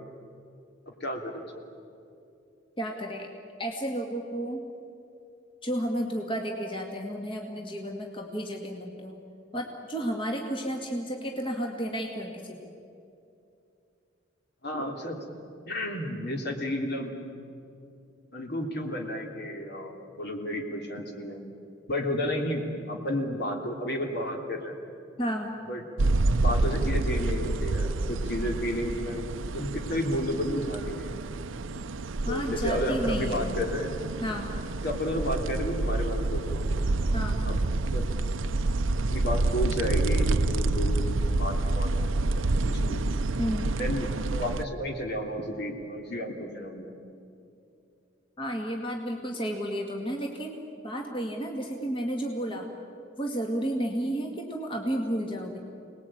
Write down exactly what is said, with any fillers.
अब क्या करें इसमें? क्या करें? ऐसे लोगों को जो हमें धोखा देके जाते हैं उन्हें अपने जीवन में कभी जगह मत दो, और जो हमारी खुशियां छीन सके इतना हक देना ही क्यों किसी को। हाँ सच। ये सच है कि मतलब उनको क्यों करना है कि अ, वो लोग मेरी खुशियां छीने। बट होता ना कि अपन बातों अभी अपन बात कर रहे हैं, हाँ। बट बातों से चीजें चेंज नहीं होती है। कुछ चीजें फीलिंग्स में तुम कितना भी बोल दो पर वो जाती नहीं है। तो हाँ, जैसे अगर जाती अपन अभी नहीं है। बात कर रहे हैं, हाँ। तो अपन अगर बात कर रहे हैं तो तुम्हारे मन में सोच रहा हूँ हाँ। अब जब किसी बात सोच रहेगी एक दो दो दिन के बाद और पिछली, हम्म। देन मैं वापस वहीं चले आऊंगा उसी पेज में उसी बात को चले आऊंगा। हाँ, ये बात बिल्कुल सही बोली है तुमने, लेकिन बात वही है ना, जैसे कि मैंने जो बोला, वो जरूरी नहीं है कि तुम अभी भूल जाओगे।